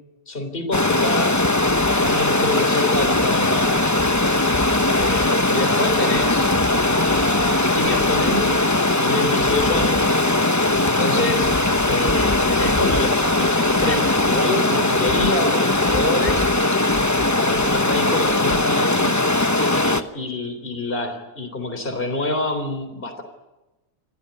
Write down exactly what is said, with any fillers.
Son tipos que ya introducidos a la zona urbana. Después tenés quinientos mil, mil dieciocho años. Entonces, tenés como los, los extremos, ¿no? Teoría, los corredores, hasta ahí por y, y, la, y como que se renuevan bastante.